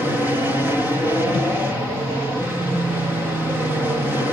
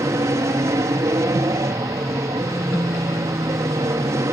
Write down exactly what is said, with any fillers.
(no speech)